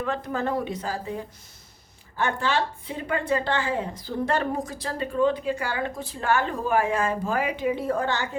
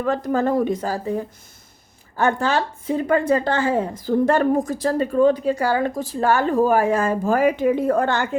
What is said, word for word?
वत मनोहरी साते, अर्थात सिर पर जटा है, सुंदर मुख, चंद्र क्रोध के कारण कुछ लाल हो आया है, भौएं टेढ़ी और आंखें